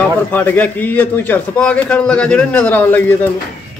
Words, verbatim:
पर फट गया की है तू चरस पा के खान लगा जेडे नजर आन लगी है तेन